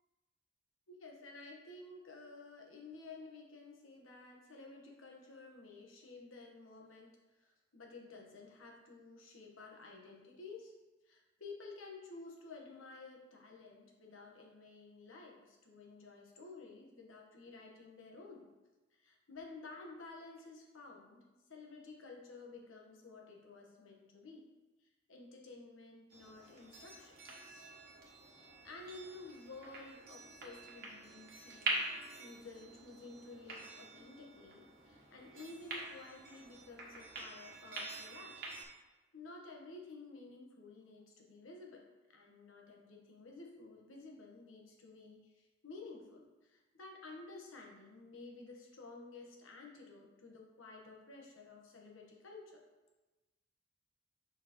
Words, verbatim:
Yes, and I think uh, in the end we can say that celebrity culture may shape the environment, but it doesn't have to shape our identities. People can choose to admire talent without envying lives, to enjoy stories without rewriting their own. When that balance is found, celebrity culture becomes what it was meant to be: entertainment, not instructions. And in a world obsessed with being seen, choosing, choosing to live authentically and even quietly becomes a power, powerful act. Not everything meaningful needs to be visible, and not everything visible, visible needs to be meaningful. That understanding may be the strongest antidote to the quiet oppression of celebrity culture.